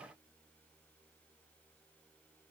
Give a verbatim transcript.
(no speech)